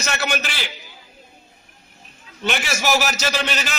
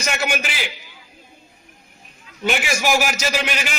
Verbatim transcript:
శాఖ మంత్రి లోకేష్ బాబు గారి చేతుల మీదుగా